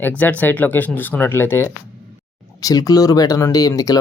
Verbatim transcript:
exact site location చూసుకున్నట్లయితే చిలుకలూరుపేట నుండి ఎనిమిది కిలో